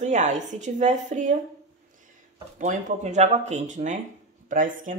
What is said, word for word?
esfriar. E se tiver fria, põe um pouquinho de água quente, né? Pra esquentar.